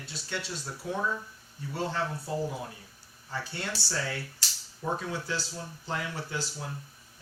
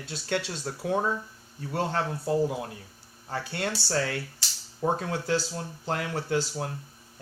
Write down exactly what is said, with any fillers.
it just catches the corner, you will have them fold on you. I can say, working with this one, playing with this one,